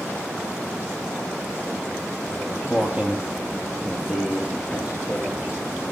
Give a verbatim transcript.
Walking.